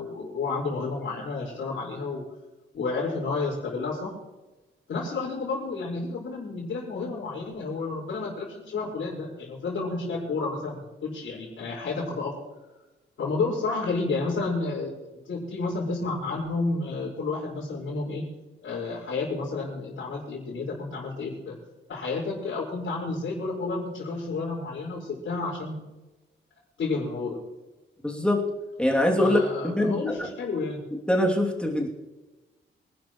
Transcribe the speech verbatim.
وهو عنده موهبه معينه يشتغل عليها و... وعرف ان هو يستغلها صح. في نفس الوقت انت برضه يعني في ربنا مديلك موهبه معينه، هو ربنا ما ادالكش شبه فلان ده، يعني فلان ده لو ما كانش لاعب كوره مثلا ما كنتش يعني حياتك هتقف. فالموضوع الصراحه غريب، يعني مثلا تيجي مثلا تسمع عنهم كل واحد مثلا منهم ايه حياته، مثلا انت عملت ايه في دنيتك، كنت عملت ايه في حياتك، او كنت عامل ازاي، بيقول لك والله كنت شغال شغلانه معينه وسبتها عشان تيجي الموضوع. بالظبط، يعني عايز اقول لك هو مش حلو يعني. كنت انا شفت فيديو